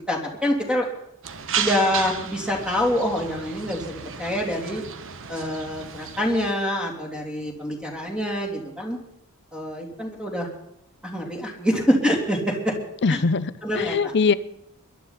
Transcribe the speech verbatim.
Tapi kan kita sudah bisa tahu, oh yang ini nggak bisa dipercaya dari uh, gerakannya atau dari pembicaraannya gitu kan. Uh, itu kan kita udah ah ngeri ah gitu. Benar nggak Kak? Iya.